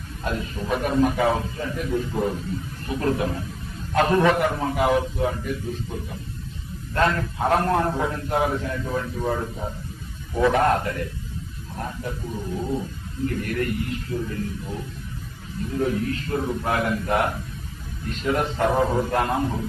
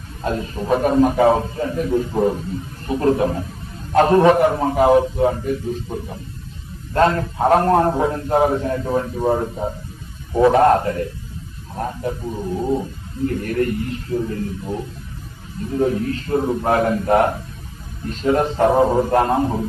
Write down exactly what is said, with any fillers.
అది శుభకర్మ కావచ్చు అంటే దుష్కృ సుకృతము, అశుభకర్మ కావచ్చు అంటే దుష్కృతం. దాన్ని ఫలము అనుభవించవలసినటువంటి వాడు కూడా అతడే. అలాంటప్పుడు ఇంక వేరే ఈశ్వరుడు ఎందుకు? ఇందులో ఈశ్వరుడు భాగంతా ఈశ్వర సర్వభూతానం